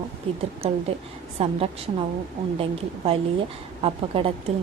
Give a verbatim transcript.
പിതൃക്കളുടെ സംരക്ഷണവും ഉണ്ടെങ്കിൽ വലിയ അപകടത്തിൽ